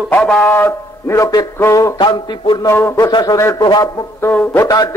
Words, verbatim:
অবাধ নিরপেক্ষ শান্তিপূর্ণ প্রশাসনের প্রভাব মুক্ত ভোটার